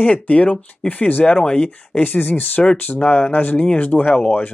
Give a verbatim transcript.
derreteram e fizeram aí esses inserts na, nas linhas do relógio.